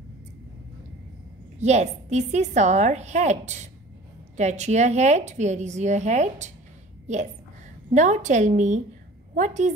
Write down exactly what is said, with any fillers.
Yes, this is our head. Touch your head. Where is your head? Yes. Now tell me, what is